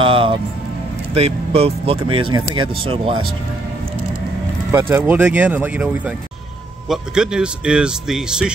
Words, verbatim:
Um, they both look amazing. I think I had the Sobel last year. But uh, we'll dig in and let you know what we think. Well, the good news is the sushi